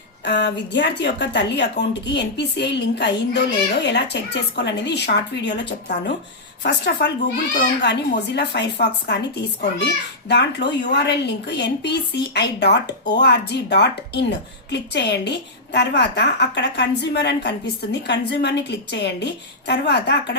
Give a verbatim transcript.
విద్యార్థి యొక్క తల్లి అకౌంట్కి ఎన్పిసిఐ లింక్ అయ్యిందో లేదో ఎలా చెక్ చేసుకోవాలనేది షార్ట్ వీడియోలో చెప్తాను. First of all Google chrome కానీ మొజిల్లా ఫైర్ ఫాక్స్ కానీ తీసుకోండి. దాంట్లో URL link NPCI dot ORG dot in click చేయండి. తర్వాత అక్కడ కన్జ్యూమర్ అని కనిపిస్తుంది, కన్జ్యూమర్ని క్లిక్ చేయండి. తర్వాత అక్కడ